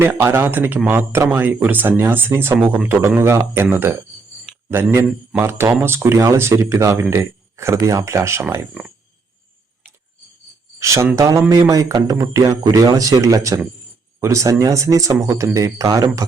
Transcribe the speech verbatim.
ആരാധനയ്ക്ക് മാത്രമായി ഒരു സന്യാസിനി സമൂഹം തുടങ്ങുക എന്നത് ധന്യൻ മാർ തോമസ് കുര്യാളശ്ശേരി പിതാവിന്റെ ഹൃദയാഭിലാഷമായിരുന്നു. ഷന്താളമ്മയുമായി കണ്ടുമുട്ടിയ കുര്യാളശ്ശേരി അച്ഛൻ ഒരു സന്യാസിനി സമൂഹത്തിന്റെ പ്രാരംഭ